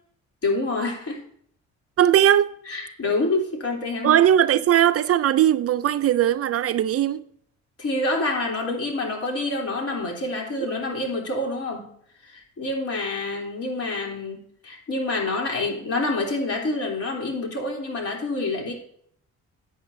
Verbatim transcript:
Đúng rồi. Con tim. Đúng, con Ơ tem. nhưng mà tại sao tại sao nó đi vòng quanh thế giới mà nó lại đứng im? Thì rõ ràng là nó đứng im mà, nó có đi đâu, nó nằm ở trên lá thư, nó nằm yên một chỗ đúng không? Nhưng mà nhưng mà nhưng mà nó lại nó nằm ở trên lá thư là nó nằm im một chỗ, nhưng mà lá thư thì lại đi.